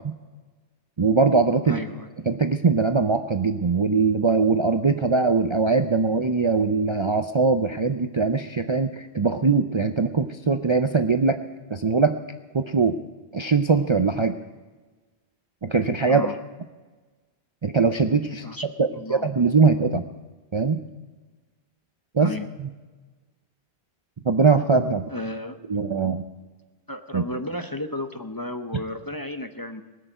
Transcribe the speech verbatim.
وبرضه عضلات ال... ايوه أيوة. انت جسم البني ادم معقد جدا، وال... والاربطه بقى والاوعيه الدمويه والاعصاب والحاجات دي بتبقى ماشيه، فاهم؟ تبقى خيوط. يعني انت ممكن في الصور تلاقي مثلا جايب لك رسمه لك قطره عشرين سم ولا حاجه، ممكن في الحقيقه ده اه انت لو شديته ما شاء الله. زياده عن اللزوم هيتقطع، فاهم؟ بس ايوه. ربنا يوفقك. آه، ربنا يخليك يا دكتور والله، وربنا يعينك يعني.